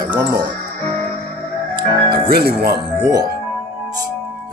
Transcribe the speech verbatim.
One more. I really want more.